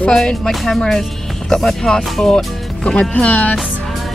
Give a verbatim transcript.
phone, my cameras, I've got my passport, I've got my purse,